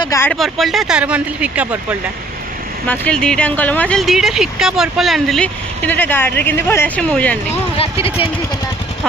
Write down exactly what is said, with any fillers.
गाढ़ पर्पलटा तार मानी फिका पर्पलटा मास्केल दीटा कलर मास्केल दीटा फिका पर्पल आनी कि गाड़ी के पलि आसे मुझे जानी राति चेंज